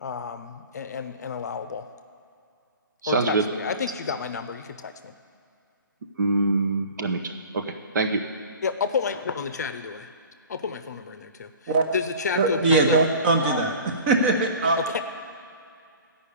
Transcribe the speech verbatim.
um, and, and, and allowable. Or Sounds text good. Me. I think you got my number. You can text me. Mm, let me check. Okay, thank you. Yep, I'll put my phone on the chat either way. I'll put my phone number in there too. Yeah. There's a chat. Yeah, don't, don't do that. Okay.